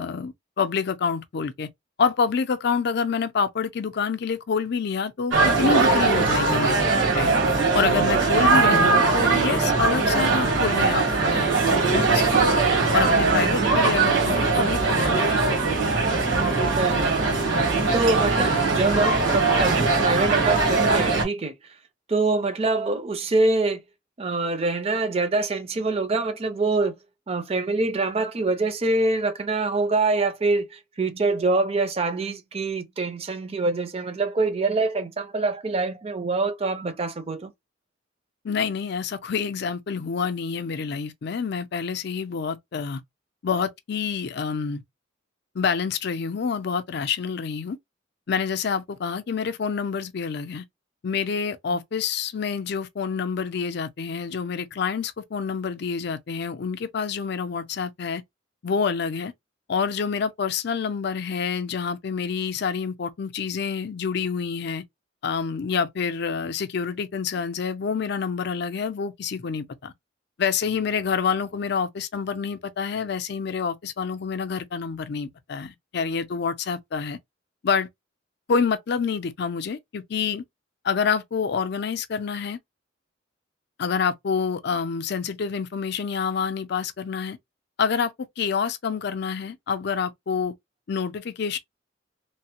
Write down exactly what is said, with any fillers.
Public account खोल के। और पब्लिक अकाउंट अगर मैंने पापड़ की दुकान के लिए खोल भी लिया तो कितनी बिक्री हो जाएगी मेरी, राइट? और अगर मैं खोल भी रही हूँ तो येस अलग से आप खोल रहे हैं, आप अपने बिज़नेस के लिए और अपनी प्राइवेसी के लिए अलग से, पब्लिक के लिए अलग से। तो मतलब जब प्राइवेट अकाउंट ठीक है, तो मतलब उससे अ, रहना ज़्यादा सेंसिबल होगा मतलब वो अ, फैमिली ड्रामा की वजह से रखना होगा या फिर फ्यूचर जॉब या शादी की टेंशन की वजह से? मतलब कोई रियल लाइफ एग्ज़ाम्पल आपकी लाइफ में हुआ हो तो आप बता सको तो? नहीं, नहीं, ऐसा कोई एग्ज़ाम्पल हुआ नहीं है मेरे लाइफ़ में। मैं पहले से ही बहुत अ, बहुत ही अम, बैलेंस्ड रही हूँ और बहुत रैशनल रही हूँ। मैंने जैसे आपको कहा कि मेरे फ़ोन नंबर्स भी अलग हैं। मेरे ऑफ़िस में जो फ़ोन नंबर दिए जाते हैं, जो मेरे क्लाइंट्स को फ़ोन नंबर दिए जाते हैं, उनके पास जो मेरा व्हाट्सएप है, वो अलग है। और जो मेरा पर्सनल नंबर है, जहाँ पे मेरी सारी इम्पोर्टेंट चीज़ें जुड़ी हुई हैं, अम, या फिर सिक्योरिटी कंसर्न्स है, वो मेरा नंबर अलग है, वो किसी को नहीं पता। वैसे ही मेरे घरवालों को मेरा ऑफ़िस नंबर नहीं पता है, वैसे ही मेरे ऑफ़िस वालों को मेरा घर का नंबर नहीं पता है। ख़ैर ये तो व्हाट्सएप का है, बट कोई मतलब नहीं दिखा मुझे, क्योंकि अगर आपको ऑर्गनाइज़ करना है, अगर आपको अम, सेंसिटिव इन्फॉर्मेशन यहाँ-वहाँ नहीं पास करना है, अगर आपको केओस कम करना है, अगर आपको नोटिफ़िकेशन